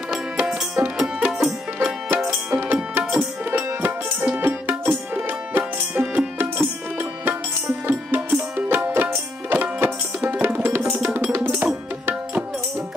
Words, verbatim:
(no speech)